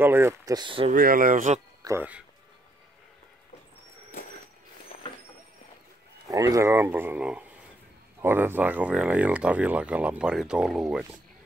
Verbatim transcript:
kaljat tässä vielä jos ottais. No mitä Rampo sanoo? Otetaanko vielä iltavilakalan parit oluet?